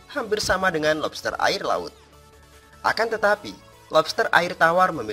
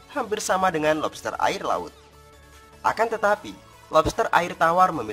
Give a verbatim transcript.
hampir sama dengan lobster air laut. Akan tetapi, lobster air tawar memiliki